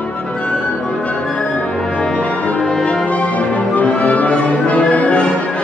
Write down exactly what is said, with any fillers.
(no speech)